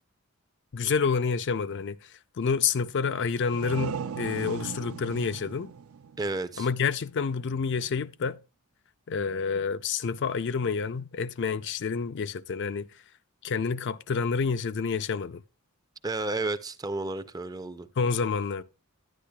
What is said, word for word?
Güzel olanı yaşamadın. Hani bunu sınıflara ayıranların e, oluşturduklarını yaşadın. Ama Evet. gerçekten bu durumu yaşayıp da e, sınıfa ayırmayan, etmeyen kişilerin yaşadığını, hani kendini kaptıranların yaşadığını yaşamadın. Ee, evet, tam olarak öyle oldu. Son zamanlar.